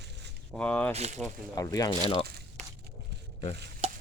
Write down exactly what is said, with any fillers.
ว้าที่พ่อเอาเรื่องแน่เนาะ